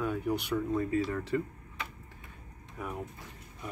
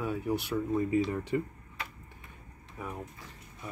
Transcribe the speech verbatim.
uh, you'll certainly be there too. Now,